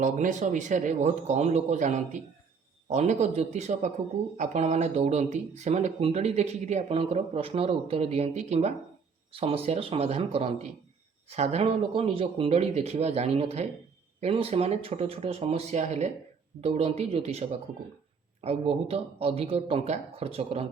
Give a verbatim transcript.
लग्नेश विषय बहुत कम लोक जानती। अनेक ज्योतिष पाखक आपण मैंने दौड़ती से माने कुंडली देखिकी आपणकर प्रश्नर उत्तर दियंती किंबा समस्यार समाधान करती। साधारण लोक निज कुंडली देखा जानी न थाए, एणु से माने छोट छोट समस्या हेले दौड़ती ज्योतिष पाखक आ बहुत अधिक टंका खर्च करती।